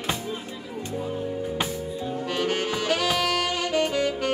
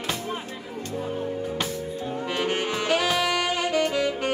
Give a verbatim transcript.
(no speech)